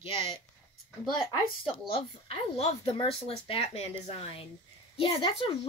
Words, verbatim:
get. But I still love, I love the Merciless Batman design. Yeah, that's a